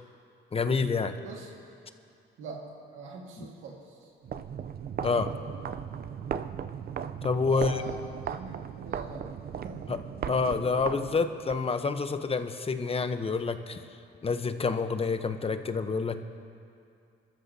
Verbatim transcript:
جميل يعني. بس لا، ما بحب الصوت خالص. اه. طب و اه لا لا اه آه، ده بالذات لما عصام صاصا طلع من السجن يعني بيقول لك نزل كام اغنيه كام تراك كده بيقول لك